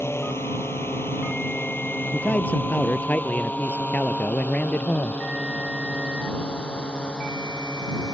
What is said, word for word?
He tied some powder tightly in a piece of calico and rammed it home.